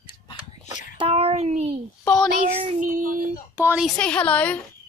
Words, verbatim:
Barney. Barney. Barney. Barney, say hello.